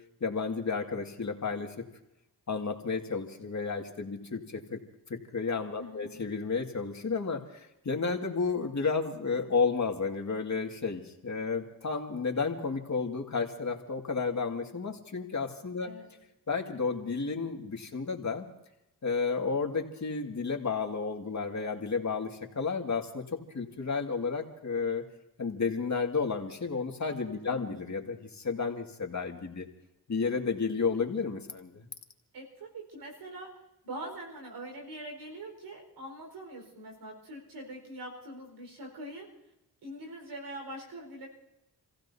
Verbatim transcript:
yabancı bir arkadaşıyla paylaşıp anlatmaya çalışır veya, işte, bir Türkçe fık fıkrayı anlatmaya, çevirmeye çalışır ama genelde bu biraz, eee, olmaz. Hani, böyle, şey, eee, tam neden komik olduğu karşı tarafta o kadar da anlaşılmaz. Çünkü aslında belki de o dilin dışında da, eee, oradaki dile bağlı olgular veya dile bağlı şakalar da aslında çok kültürel olarak, eee, hani, derinlerde olan bir şey ve onu sadece bilen bilir ya da hisseden hisseder gibi bir yere de geliyor olabilir mi sence? E, tabii ki mesela bazen, hani, öyle bir yere geliyor ki anlatamıyorsun. Mesela Türkçedeki yaptığımız bir şakayı İngilizce veya başka bir dile